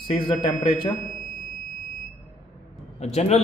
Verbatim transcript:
C is the temperature. A general